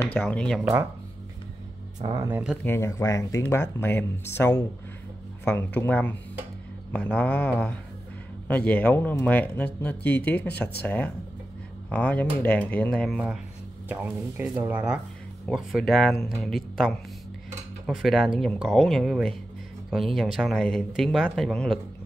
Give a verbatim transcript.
Anh chọn những dòng đó. Đó, anh em thích nghe nhạc vàng, tiếng bass mềm, sâu, phần trung âm mà nó nó dẻo, nó mẹ, nó nó chi tiết, nó sạch sẽ. Đó, giống như đàn thì anh em uh, chọn những cái đô la đó, Westphal hay Ditton. Westphal những dòng cổ nha quý vị. Còn những dòng sau này thì tiếng bass nó vẫn lực